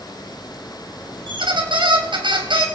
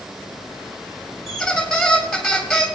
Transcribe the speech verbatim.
(no speech)